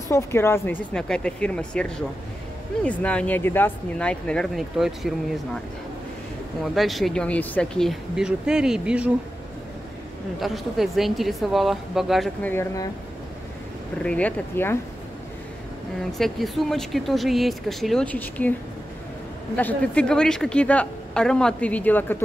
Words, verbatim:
Кроссовки разные, естественно, какая-то фирма Sergio. Ну, не знаю, ни Adidas, ни Nike, наверное, никто эту фирму не знает. Вот, дальше идем, есть всякие бижутерии, бижу. Даже что-то заинтересовало, багажик, наверное. Привет, это я. Всякие сумочки тоже есть, кошелечечки. Даже ты, ты говоришь, какие-то ароматы видела, которые